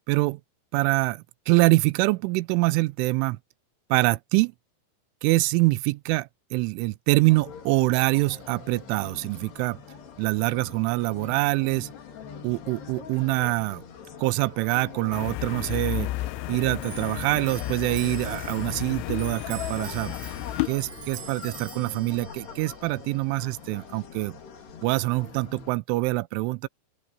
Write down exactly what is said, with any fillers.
Pero para clarificar un poquito más el tema, para ti, ¿qué significa el el término horarios apretados? ¿Significa las largas jornadas laborales, u u u una cosa pegada con la otra, no sé, ir a tra trabajar y luego después de ahí ir a a una cita y luego de acá para, o sea, qué es qué es para ti estar con la familia? ¿Qué qué es para ti nomás, este, aunque pueda sonar un tanto cuanto obvia la pregunta?